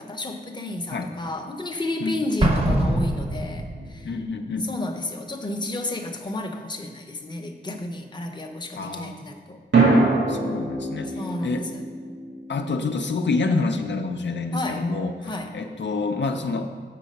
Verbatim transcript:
ショップ店員さんとか、はい、本当にフィリピン人とかが多いので、うんうんうん、そうなんですよ。ちょっと日常生活困るかもしれないですね。で逆にアラビア語しかできないってなると。そうなんですね。そうなんです。あとちょっとすごく嫌な話になるかもしれないんですけども、はいはい、えっとまあその